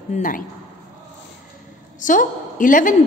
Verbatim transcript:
nine. So eleven